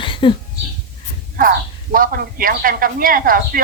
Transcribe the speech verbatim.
ค่ะว่าคนเถียงกันกับเมียค่ะ